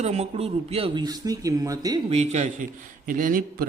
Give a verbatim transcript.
રમકડું રૂપિયા વીસની કિંમતે વેચાય છે. એટલે એની